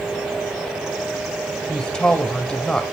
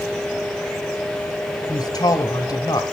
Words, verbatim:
Youth Tolliver did not